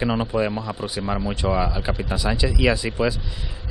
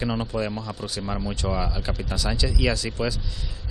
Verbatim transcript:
que no nos podemos aproximar mucho a, al capitán Sánchez, y así pues